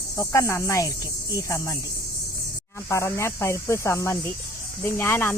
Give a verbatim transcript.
ഒക്കെ നന്നായിരിക്കും ഈ സമ്മന്തി. ഞാൻ പറഞ്ഞ പരിപ്പ് സമ്മന്തി ഇത് ഞാൻ